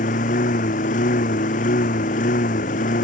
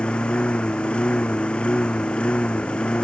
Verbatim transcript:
(no speech)